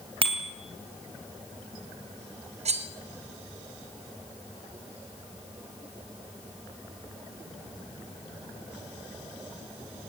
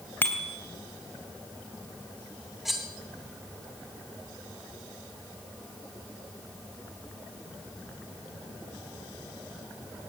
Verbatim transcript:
(no speech)